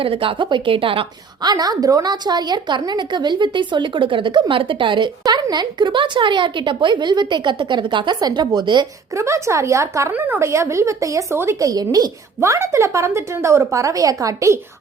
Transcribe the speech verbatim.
போய் கேட்டாராம். ஆனா துரோணாச்சாரியார் கர்ணனுக்கு வில்வித்தை சொல்லிக் கொடுக்கறதுக்கு மறுத்துட்டாரு. கர்ணன் கிருபாச்சாரியார் கிட்ட போய் வில்வித்தை கத்துக்கிறதுக்காக சென்ற போது கிருபாச்சாரியார் கர்ணனுடைய வில்வித்தைய சோதிக்க எண்ணி வானத்துல பறந்துட்டு இருந்த ஒரு பறவையை காட்டி